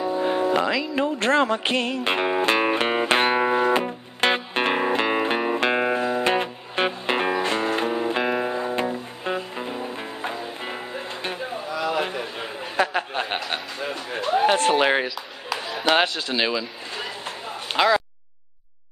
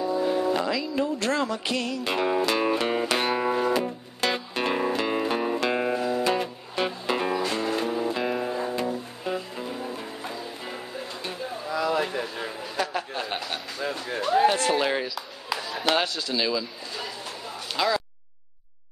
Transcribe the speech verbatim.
I ain't no drama king. I like that, Jeremy. That was good. That was good. That's hilarious. No, that's just a new one. All right.